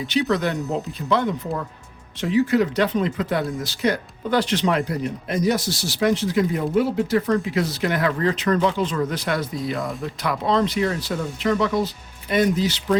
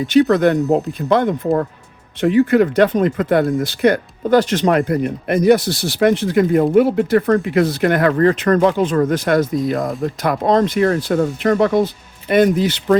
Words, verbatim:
cheaper than what we can buy them for. So you could have definitely put that in this kit, but that's just my opinion. And yes, the suspension is going to be a little bit different because it's going to have rear turnbuckles, where this has the uh, the top arms here instead of the turnbuckles, and these springs